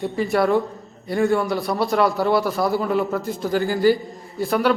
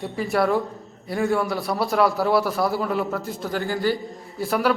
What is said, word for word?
తెప్పించారు. ఎనిమిది వందల సంవత్సరాల తర్వాత సాధుగుండలో ప్రతిష్ఠ జరిగింది. ఈ సందర్భంగా